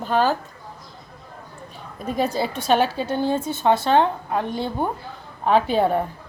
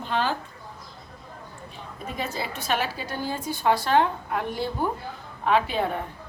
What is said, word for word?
ভাত, এদিকে একটু স্যালাড কেটে নিয়েছি, শসা আর লেবু আর পেয়ারা।